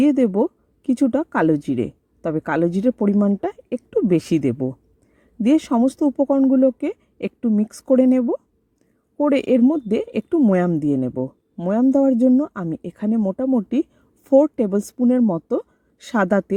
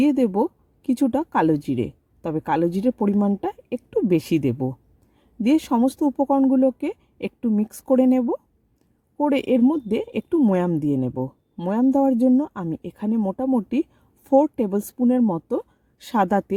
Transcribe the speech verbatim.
দিয়ে দেব কিছুটা কালো জিরে, তবে কালো জিরের পরিমাণটা একটু বেশি দেব। দিয়ে সমস্ত উপকরণগুলোকে একটু মিক্স করে নেব, করে এর মধ্যে একটু ময়াম দিয়ে নেব। ময়াম দেওয়ার জন্য আমি এখানে মোটামুটি ফোর টেবিল স্পুনের মতো সাদা তেল